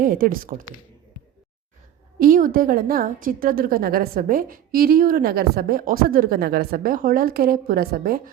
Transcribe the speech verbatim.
ತಿಳಿಸ್ಕೊಡ್ತೀನಿ. ಈ ಹುದ್ದೆಗಳನ್ನು ಚಿತ್ರದುರ್ಗ ನಗರಸಭೆ, ಹಿರಿಯೂರು ನಗರಸಭೆ, ಹೊಸದುರ್ಗ ನಗರಸಭೆ, ಹೊಳಲ್ಕೆರೆ ಪುರಸಭೆ,